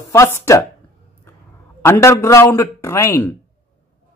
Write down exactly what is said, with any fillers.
first underground train